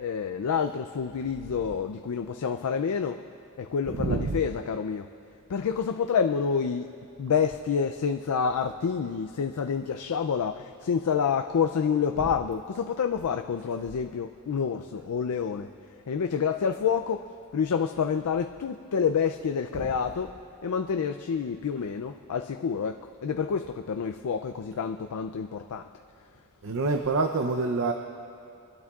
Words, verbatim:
Eh, l'altro suo utilizzo di cui non possiamo fare meno è quello per la difesa, caro mio. Perché cosa potremmo noi, bestie senza artigli, senza denti a sciabola, senza la corsa di un leopardo, cosa potremmo fare contro ad esempio un orso o un leone? E invece grazie al fuoco riusciamo a spaventare tutte le bestie del creato e mantenerci più o meno al sicuro, ecco. Ed è per questo che per noi il fuoco è così tanto tanto importante. E non hai imparato a modellare